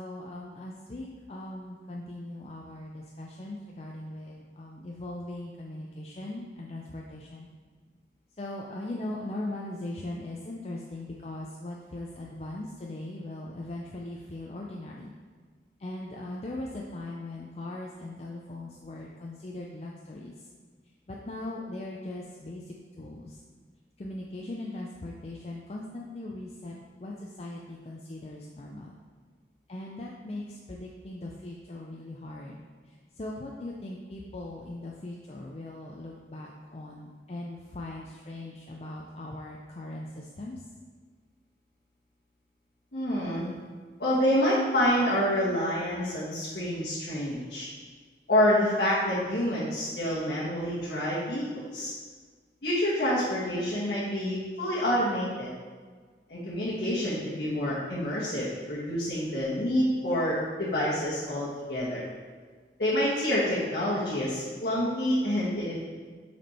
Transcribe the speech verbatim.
So um, as we um, continue our discussion regarding with um, evolving communication and transportation. So uh, you know, normalization is interesting because what feels advanced today will eventually feel ordinary. And uh, there was a time when cars and telephones were considered luxuries, but now they're just basic tools. Communication and transportation constantly reset what society considers normal. And that makes predicting the future really hard. So, what do you think people in the future will look back on and find strange about our current systems? Hmm. Well, they might find our reliance on screens strange, or the fact that humans still manually drive vehicles. Future transportation might be fully automated, and communication could be more immersive, reducing the need for devices altogether. They might see our technology as clunky and